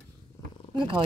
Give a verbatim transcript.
那可以。